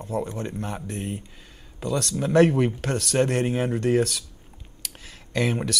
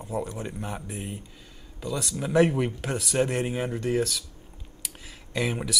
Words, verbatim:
what, what it might be. But let's maybe we put a subheading under this and we just